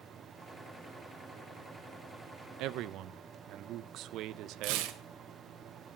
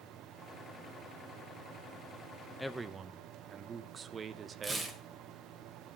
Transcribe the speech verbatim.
Everyone, and Luke swayed his head.